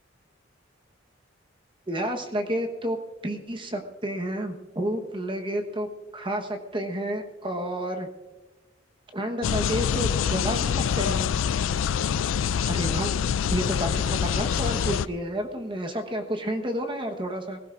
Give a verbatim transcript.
प्यास लगे तो पी सकते हैं, भूख लगे तो खा सकते हैं, और ठंड लगे तो जला सकते हैं। अरे यार, ये तो काफी खतरनाक सवाल पूछ लिया यार तुमने। ऐसा क्या, कुछ हिंट दो ना यार थोड़ा सा।